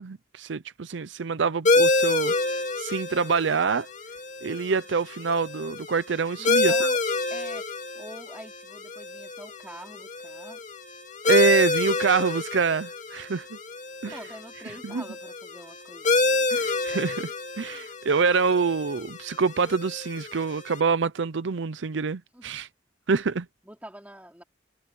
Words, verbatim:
Que você, tipo assim, você mandava o seu sim trabalhar, ele ia até o final do, do quarteirão e sumia, sabe? É, ou aí tipo, depois vinha só o carro buscar. É, vinha o carro buscar. Não, até no trem tava pra fazer umas coisinhas. Eu era o psicopata dos sims, porque eu acabava matando todo mundo sem querer. Botava na... na...